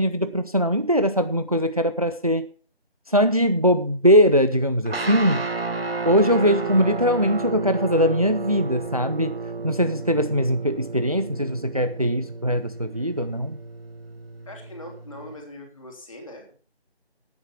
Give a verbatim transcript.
minha vida profissional inteira, sabe? Uma coisa que era pra ser só de bobeira, digamos assim. Hoje eu vejo como literalmente o que eu quero fazer da minha vida, sabe? Não sei se você teve essa mesma experiência, não sei se você quer ter isso pro resto da sua vida ou não. Eu acho que não, não no mesmo nível que você, né?